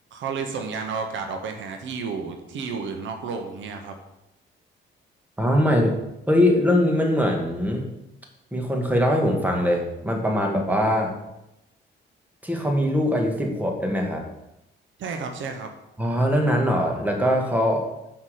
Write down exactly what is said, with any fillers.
เขาเลยส่งยานอวกาศออกไปหาที่อยู่ที่อยู่อื่นนอกโลกอย่างเงี้ยครับอ๋อไม่เอ้ยเรื่องนี้มันเหมือนมีคนเคยเล่าให้ผมฟังเลยมันประมาณแบบว่าที่เขามีลูกอายุสิบขวบได้ไหมครับ ใช่ครับใช่ครับอ๋อเรื่องนั้นเหรอแล้วก็เขา